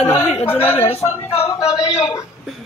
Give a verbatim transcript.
Lagi, aja lagi harus.